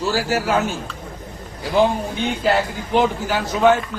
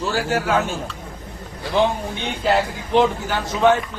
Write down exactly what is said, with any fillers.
চোরেদের রানী এবং উনি CAG report বিধানসভায়